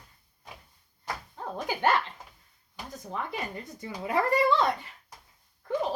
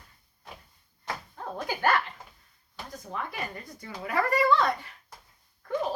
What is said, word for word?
Oh, look at that. I'll just walk in. They're just doing whatever they want. Cool.